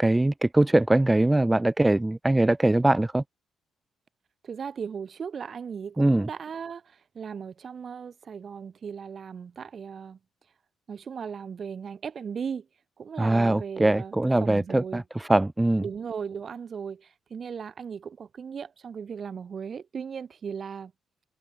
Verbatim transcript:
cái cái câu chuyện của anh ấy mà bạn đã kể anh ấy đã kể cho bạn được không? Thực ra thì hồi trước là anh ấy cũng Ừm. đã làm ở trong, ơ, Sài Gòn thì là làm tại, ờ, nói chung là làm về ngành F&B, cũng À, là ô về, kê, ờ, cũng thực là phẩm về thức rồi. a thực phẩm, ừm. Đúng rồi, đồ ăn rồi, thế nên là anh ấy cũng có kinh nghiệm trong cái việc làm ở Huế. Tuy nhiên thì là